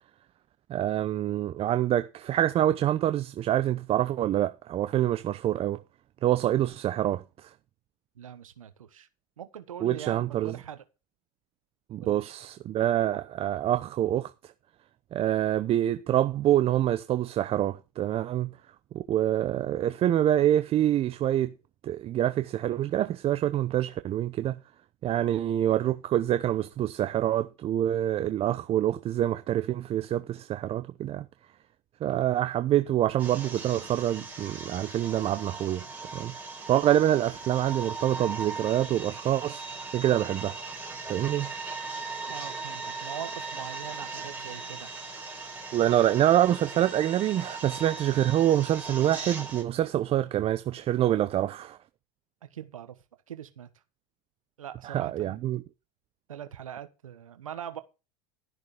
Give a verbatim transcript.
أم، وعندك في حاجة اسمها ويتش هانترز، مش عارف انت تعرفه ولا لا، هو فيلم مش مشهور قوي، اللي هو صائده الساحرات. لا ما سمعتوش، ممكن تقول لي ويتش يعني من غير هانترز، حرق. ولا ايش بص قصته؟ ده آه، اخ واخت آه، بيتربوا ان هم يصطادوا الساحرات، تمام. والفيلم بقى ايه، فيه شوية جرافيكس حلو، مش جرافيكس بقى، شوية مونتاج حلوين كده، يعني يوروك ازاي كانوا بيصطادوا الساحرات، والاخ والاخت ازاي محترفين في صيادة الساحرات وكده يعني. فحبيته عشان برضو كنت انا بتفرج على الفيلم ده مع ابن اخويا، تمام. فهو غالبا الافلام عندي مرتبطة بذكريات وباشخاص، عشان كده بحبها، فاهمني. اه فهمتك، مواقف معينة حاجات زي كده. الله ينور عليك. انما بقى مسلسلات اجنبي ما سمعتش غير هو مسلسل واحد، ومسلسل قصير كمان اسمه تشيرنوبل، لو تعرفه. اكيد بعرف، اكيد سمعته. لا صراحة، يعني ثلاث حلقات، آه، ما انا